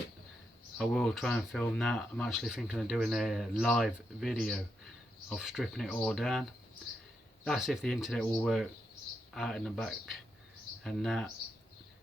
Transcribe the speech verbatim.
I will try and film that. I'm actually thinking of doing a live video of stripping it all down. That's if the internet will work out in the back and that.